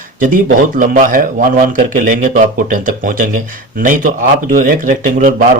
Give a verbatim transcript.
यदि बहुत लंबा है वन वन करके लेंगे तो आपको टेन तक पहुंचेंगे, नहीं तो आप जो एक रेक्टेंगुलर बार